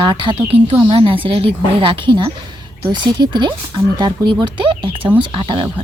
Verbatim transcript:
আঠা তো কিন্তু আমরা ন্যাচারালি ঘরে রাখি না, তো সেক্ষেত্রে আমি তার পরিবর্তে এক চামচ আটা ব্যবহার